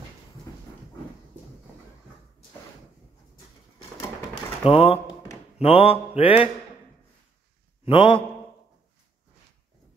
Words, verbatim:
No, no, re, no.